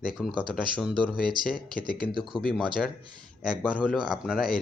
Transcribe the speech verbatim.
দেখুন কতটা সুন্দর হয়েছে, খেতে কিন্তু খুবই মজার। একবার হলেও আপনারা